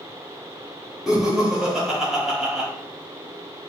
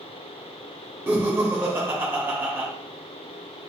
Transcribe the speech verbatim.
(no speech)